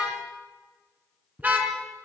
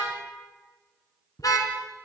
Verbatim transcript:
(no speech)